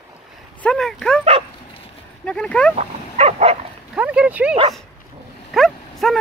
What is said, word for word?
Summer, come. Not gonna come? Come and get a treat. Come.